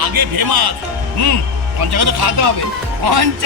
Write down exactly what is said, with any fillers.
আগে ফেমাস হুম পঞ্চাশ তো খাওয়াতে হবে।